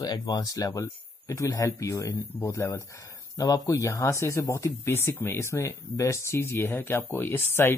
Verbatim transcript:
Advanced level, it will help you in both levels. अब आपको यहाँ से इसे बहुत ही बेसिक में, इसमें बेस्ट चीज ये है कि आपको इस साइड